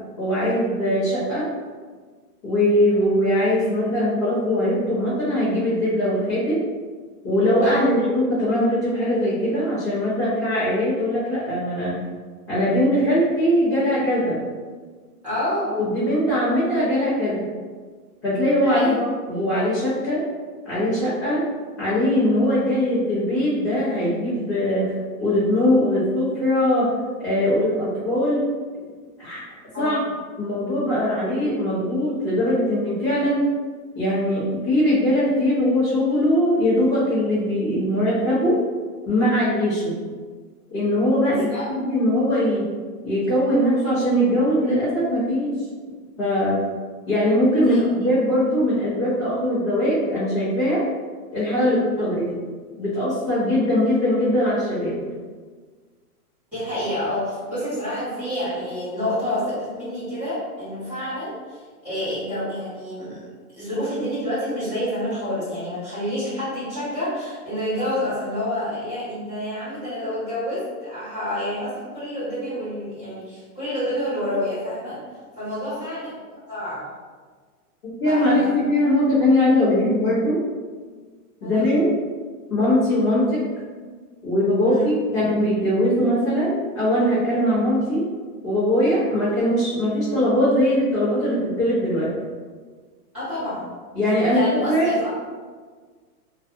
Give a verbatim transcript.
هو عايز شقة و- وعايز مثلا خلاص هو هيخطب مثلا هيجيب الدبلة والخاتم. ولو اهل الشرطة كمان رضيوا بحاجة زي كده، عشان مثلا في عائلات تقول لك لا انا انا بنت خالتي جالها كذا، اه. ودي بنت عمتها جالها كذا. فتلاقي هو عليه ايوه. هو عليه شبكة، عليه شقة، عليه ان هو يجهز البيت ده، هيجيب آه، أوضة نوم، أوضة سفرة، آه، أوضة أطفال. صعب. اه. الموضوع بقى عليه مضغوط لدرجة ان فعلا يعني في رجالة كتير هو شغله يا دوبك اللي بي- مرتبه مع يعيشه، ان هو بقى بالظبط. يبتدي ان هو ي- يكون نفسه عشان يتجوز للأسف مفيش. ف يعني ممكن من الأسباب برضو من أسباب تأخر الزواج أنا شايفاه الحالة الاقتصادية بتأثر جدا جدا جدا على الشباب. دي حقيقة. اه بصي بصراحة دي يعني نقطة سقطت مني كده، انه فعلا إيه الجو يعني ظروف الدنيا دلوقتي مش زي زمان خالص. يعني ما تخليش حد يتشجع انه يتجوز اصلا، اللي هو يا إيه ده يا عم، ده انا لو اتجوزت ه- يعني هصرف كل اللي قدامي وال يعني كل اللي قدامي واللي ورايا، فاهمة؟ فالموضوع فعلا صعب. فيها معلش ف فيها نقطة تانية عايزة أقولها لك برضو. قولي. زمان مامتي ومامتك وباباكي مم. كانوا بيتجوزوا مثلا، او انا هتكلم عن مامتي وبابايا، ما كانوش ما فيش طلبات زي الطلبات اللي بتطلب دلوقتي. اه طبعا. يعني انا كان فاكره المصيف